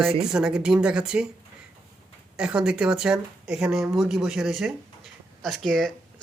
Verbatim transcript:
কিছুক্ষণ আগে ডিম দেখাচ্ছি। এখন দেখতে পাচ্ছেন এখানে মুরগি বসে রয়েছে। আজকে